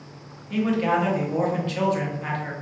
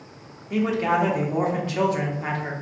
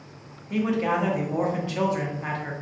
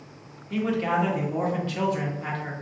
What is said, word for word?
He would gather the orphan children at her